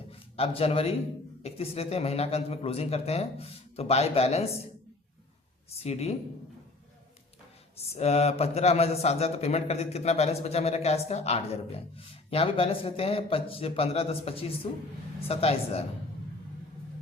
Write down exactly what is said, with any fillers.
अब जनवरी इकतीस लेते हैं, महीना का अंत में क्लोजिंग करते हैं, तो बाय बैलेंस सी डी पंद्रह हमारे सात हज़ार तो पेमेंट कर दी, कितना बैलेंस बचा मेरा कैश का, आठ हज़ार रुपया। यहाँ भी बैलेंस लेते हैं पंद्रह दस पच्चीस सौ सत्ताईस हज़ार